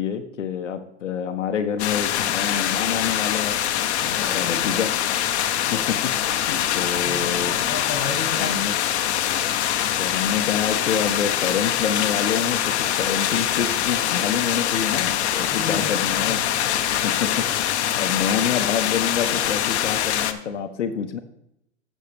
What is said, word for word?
ये कि अब अ, हमारे घर में एक नया मेहमान आने वाला है, मेरा भतीजा। तो हमने तो हमने कहा कि अब पेरेंट्स बनने वाले हैं तो कुछ पेरेंटिंग टिप्स भी मालूम होनी चाहिए ना, कैसे क्या करना है। अब नया नया बात बनूंगा तो कैसे क्या करना है सब आपसे ही पूछना।